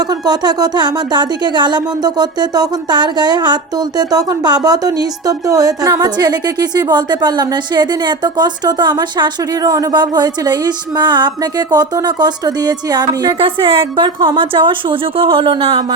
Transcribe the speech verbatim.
তখন কথা কথা আমার দাদিকে গালামন্দ করতে, তখন তার গায়ে হাত তুলতে, তখন বাবা তো নিস্তব্ধ হয়ে থাকে। আমার ছেলেকে কিছুই বলতে পারলাম না। সেদিন এত কষ্ট তো আমার শাশুড়িরও অনুভব হয়েছিল। ইস মা, আপনাকে কত না কষ্ট দিয়েছি আমি, আপনার কাছে একবার ক্ষমা চাওয়ার সুযোগও হলো না আমার।